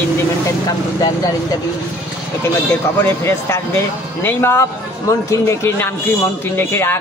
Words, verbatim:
Independent কামরুদ্দার interview ইতিমধ্যে খবরে ফেরত আসবে। নেই মাপ মনকিন দেখি নাম কি মনকিন দেখি